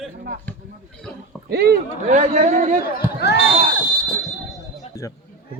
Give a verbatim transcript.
এই